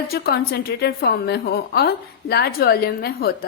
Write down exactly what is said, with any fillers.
जो concentrated form में हो और लार्ज वॉल्यूम में होता